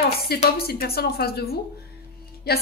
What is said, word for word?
Alors si c'est pas vous, c'est une personne en face de vous.